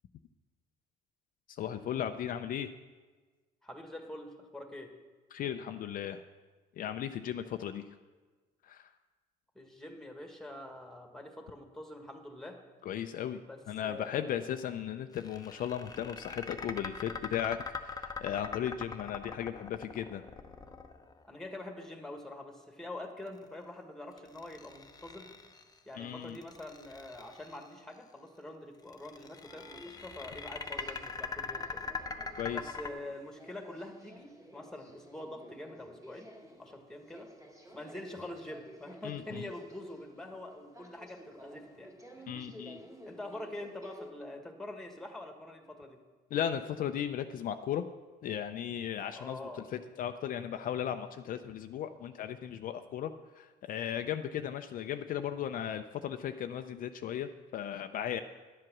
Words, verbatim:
صباح الفل عابدين، عامل ايه؟ حبيبي زي الفل، اخبارك ايه؟ بخير الحمد لله. ايه عامل ايه في الجيم الفترة دي؟ الجيم يا باشا، بقالي فتره منتظم الحمد لله. كويس قوي. بس انا بحب اساسا ان انت م- ما شاء الله مهتم بصحتك وبالفيت بتاعك. آه، عن طريق الجيم انا دي حاجة بحبها فيك جدا. انا كده كده بحب الجيم قوي صراحه، بس في اوقات كده انت فاهم الواحد ما بيعرفش ان هو يبقى منتظم. يعني الفتره دي امم مثلا آه، عشان ما عنديش حاجه، خلصت الراوند اللي الراوند اللي فات وكده في المستشفى، فايه قاعد فاضي بنزل بقى كل يوم كده. بس كويس. آه، المشكله كلها بتيجي في مثلا اسبوع ضغط جامد او اسبوعين، عشرة ايام كده، ما انزلش خالص جيم امم فالدنيا بتبوظ وبتبهوأ وكل حاجه بتبقى زفت يعني. امم انت اخبارك ايه؟ انت بقى في ال... انت بتتمرن ايه، سباحه ولا بتتمرن ايه الفتره دي؟ لا انا الفترة دي مركز مع الكورة، يعني عشان اظبط اه. الفيت بتاعي اكتر. يعني بحاول العب ماتشين ثلاثة في الاسبوع، وانت عارفني مش بوقف كورة. آه، جنب كده ماشي، جنب كده برضو انا الفترة اللي فاتت كان وزني زاد شوية فبعافر.